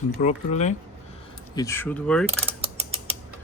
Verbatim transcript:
properly. It should work.